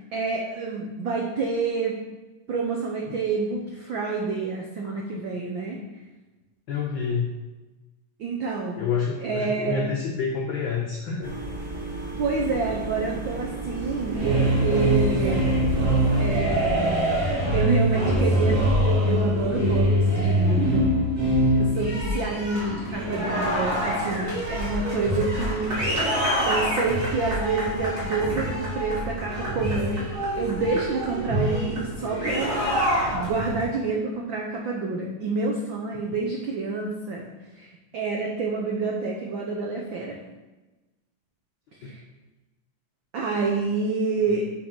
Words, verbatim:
É, vai ter promoção, vai ter Book Friday a semana que vem, né? Eu Então, acho, eu acho que eu me é, antecipei e comprei antes. pois é, agora eu tô assim, porque é, eu realmente queria. Eu, eu adoro bolo de livro. Eu sou viciada em livro de cabelo. Assim, é uma coisa que eu sei que às vezes é a bolsa de preço da capa comum. Eu deixo de comprar livro só para guardar dinheiro para comprar a capa dura. E meu sonho, desde criança, era ter uma biblioteca igual a da Bela e a Fera. Aí